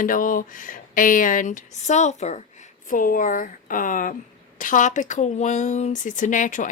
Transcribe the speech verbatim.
candle and sulfur for um, topical wounds. It's a natural